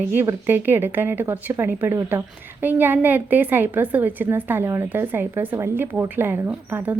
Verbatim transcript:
ഈ വൃത്തിയാക്കി എടുക്കാനായിട്ട് കുറച്ച് പണിപ്പെടും കേട്ടോ. ഞാൻ നേരത്തെ സൈപ്രസ് വെച്ചിരുന്ന സ്ഥലമാണിത്. സൈപ്രസ് വലിയ പോട്ടിലായിരുന്നു, അപ്പോൾ അതൊന്ന്